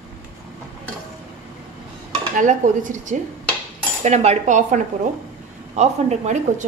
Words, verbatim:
நல்லா கொதிச்சிருச்சு. இப்போ நம்ம அடுப்பு ஆஃப் பண்ண போகிறோம். ஆஃப் பண்ணுறதுக்கு முன்னாடி கொஞ்சம்